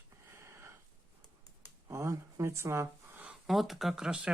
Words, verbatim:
О, міцна. От така краса.